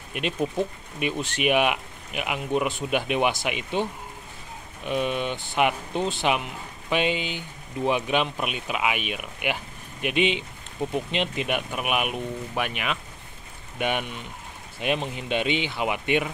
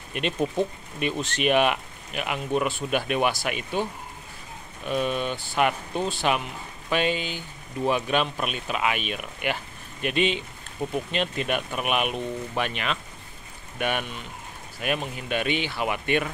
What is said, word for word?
Jadi pupuk di usia ya, anggur sudah dewasa itu eh, satu sampai dua gram per liter air ya. Jadi pupuknya tidak terlalu banyak dan saya menghindari khawatir